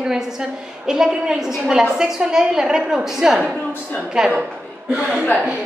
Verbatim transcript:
criminalización es la criminalización de la sexualidad y de la reproducción. La reproducción, claro. Bueno, claro.